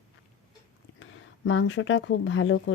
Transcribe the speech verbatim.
মাংসটা খুব ভালো করে